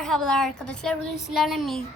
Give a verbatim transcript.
Merhabalar arkadaşlar, bugün sizlerle